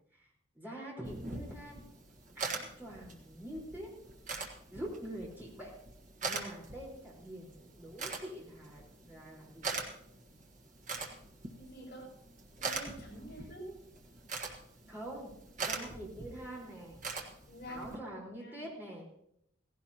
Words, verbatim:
Da thịt như than, choàng như tuyết, giúp người trị bệnh, mà tên chẳng hiền, đố chị là là làm gì? Cái gì cơ? Trắng như tuyết. Không, da thịt như than này, áo choàng như tuyết này.